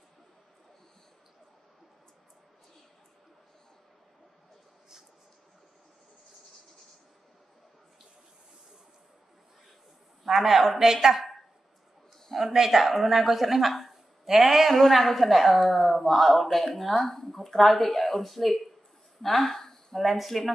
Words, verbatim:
Mana ở đây ta ở đây ta Luna coi chân đấy mà thế Luna coi chân này ờ mà ở đây nữa cột cray thì on sleep đó mà lên sleep nó